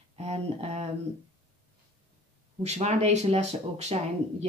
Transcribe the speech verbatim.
En um, hoe zwaar deze lessen ook zijn,